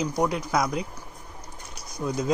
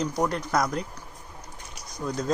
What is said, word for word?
imported fabric. So the